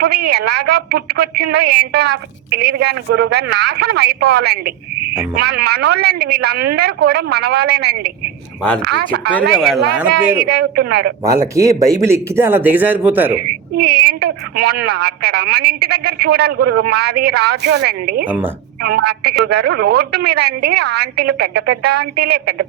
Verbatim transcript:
తప్పుది ఎలాగా పుట్టుకొచ్చిందో ఏంటో నాకు తెలియదు కానీ గురువుగారు నాశనం అయిపోవాలండి. మన మనోళ్ళండి వీళ్ళందరూ కూడా మనవాళ్ళేనండి. ఇదవుతున్నారు. వాళ్ళకి బైబిల్ ఎక్కితే అలా దిగజారిపోతారు. ఏంటో మొన్న అక్కడ మన ఇంటి దగ్గర చూడాలి గురువు, మాది రాజోలండి. మా అత్తయ్య గారు రోడ్డు మీద అండి ఆంటీలు, పెద్ద పెద్ద ఆంటీలే, పెద్ద